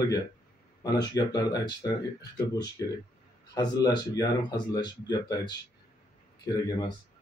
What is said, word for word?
Mana shu gaplarni aytishdan ehtiyot bo'lish kerak. Hazillashib, yarim hazillashib bu gapni aytish kerak emas.